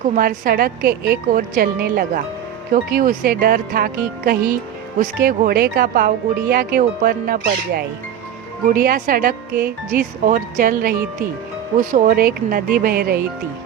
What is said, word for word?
कुमार सड़क के एक ओर चलने लगा, क्योंकि उसे डर था कि कहीं उसके घोड़े का पाँव गुड़िया के ऊपर न पड़ जाए। गुड़िया सड़क के जिस ओर चल रही थी उस ओर एक नदी बह रही थी।